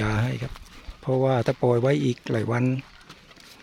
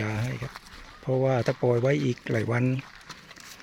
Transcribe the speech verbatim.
ให้ครับเพราะว่าถ้าปล่อยไว้อีกหลายวัน